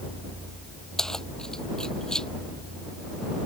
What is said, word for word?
(no speech)